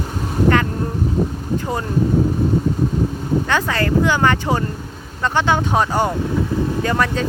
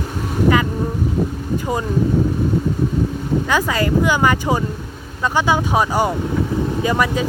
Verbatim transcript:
กันชนแล้วใส่เพื่อมาชนแล้วก็ต้องถอดออกเดี๋ยวมันจะ